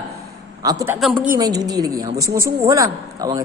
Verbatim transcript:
Aku takkan pergi main judi lagi. Ha, bersungguh-sungguh lah kawan